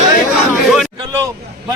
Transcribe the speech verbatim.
ఎన్నికల్లో